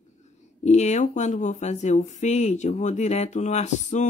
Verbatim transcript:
E eu, quando vou fazer o feed, eu vou direto no assunto.